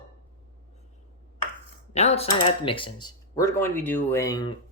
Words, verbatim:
Now it's time to add the mix-ins. We're going to be doing